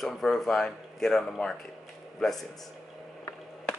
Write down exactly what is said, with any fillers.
on Vervine, get on the market. Blessings.